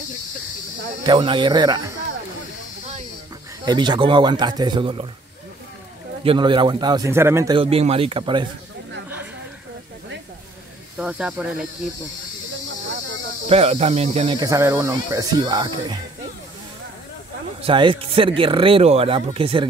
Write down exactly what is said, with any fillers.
Usted es una guerrera. Eh, bicha, ¿cómo aguantaste ese dolor? Yo no lo hubiera aguantado. Sinceramente, yo bien marica para eso. Todo sea por el equipo. Pero también tiene que saber uno, pues sí va, que... O sea, es ser guerrero, ¿verdad? Porque es ser